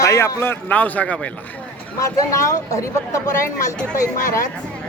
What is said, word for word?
ताई आपलं नाव सांगा पहिला. माझं नाव हरिभक्त परायण मालतीताई महाराज.